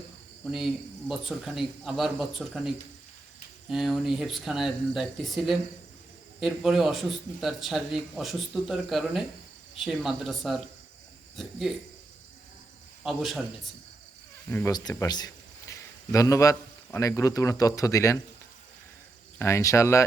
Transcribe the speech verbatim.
উনি বছরখানিক আবার বছরখানিক উনি হেফজখানায় দায়িত্বে ছিলেন। এরপরে অসুস্থ তার শারীরিক অসুস্থতার কারণে সেই মাদ্রাসার থেকে অবসর নিয়েছেন। বুঝতে পারছি। ধন্যবাদ, অনেক গুরুত্বপূর্ণ তথ্য দিলেন। ইনশাআল্লাহ